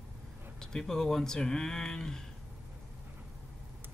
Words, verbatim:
To people who want to earn